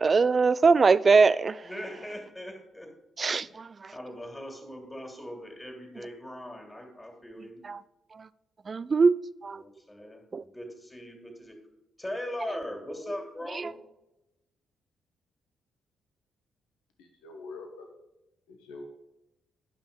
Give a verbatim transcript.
Uh, something like that. Out of the hustle and bustle of the everyday grind. I, I feel you. Mm-hmm. You know what I'm saying? Good to see you. Good to see you. Taylor, what's up, bro? It's your world, brother. It's your